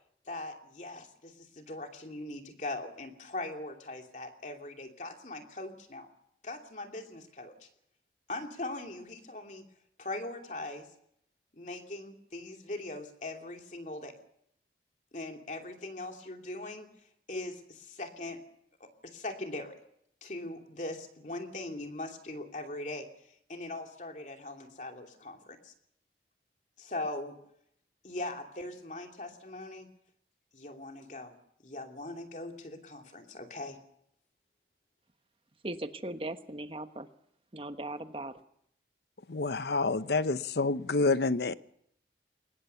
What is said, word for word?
that, yes, this is the direction you need to go, and prioritize that every day. God's my coach now. God's my business coach. I'm telling you, he told me prioritize making these videos every single day. And everything else you're doing is second, secondary to this one thing you must do every day. And it all started at Helen Sadler's conference. So, yeah, there's my testimony. You want to go. You want to go to the conference, okay? She's a true destiny helper. No doubt about it. Wow, that is so good. And it,